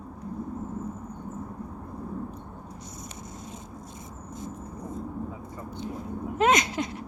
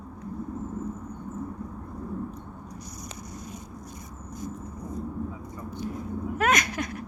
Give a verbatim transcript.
ตัดกับสวย